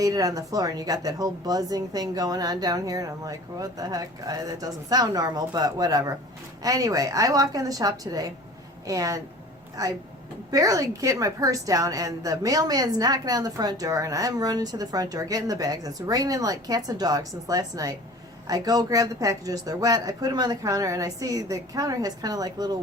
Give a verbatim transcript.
it on the floor, and you got that whole buzzing thing going on down here, and I'm like, what the heck? I, that doesn't sound normal, but whatever. Anyway, I walk in the shop today, and I barely get my purse down, and the mailman's knocking on the front door, and I'm running to the front door, getting the bags. It's raining like cats and dogs since last night. I go grab the packages, they're wet, I put them on the counter, and I see the counter has kind of like little